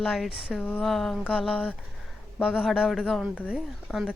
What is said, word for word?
Lights ఇంకా అలా బాగా హడావుడిగా ఉంటుంది. అందుకని